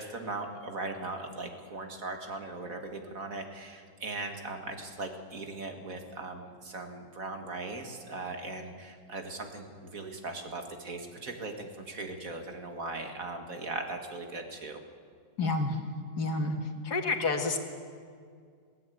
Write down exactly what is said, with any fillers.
the amount, a right amount of like cornstarch on it or whatever they put on it. And um, I just like eating it with um, some brown rice. Uh, and uh, there's something really special about the taste, particularly I think from Trader Joe's. I don't know why, um, but yeah, that's really good too. Yum, yum. Trader Joe's is